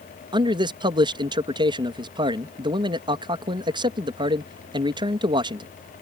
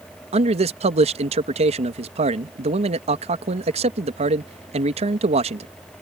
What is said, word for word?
Under this published interpretation of his pardon, the women at Occoquan accepted the pardon and returned to Washington.